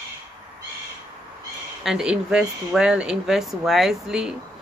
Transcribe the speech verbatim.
and invest well, invest wisely.